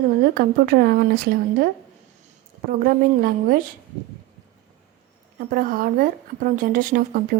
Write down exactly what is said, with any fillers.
இது வந்து கம்ப்யூட்டர் அவேர்னஸில் வந்து ப்ரோக்ராமிங் லாங்குவேஜ், அப்புறம் ஹார்ட்வேர், அப்புறம் ஜென்ரேஷன் ஆஃப் கம்ப்யூட்டர்.